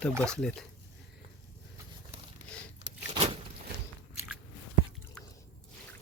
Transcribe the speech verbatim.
मस्त बसलेत.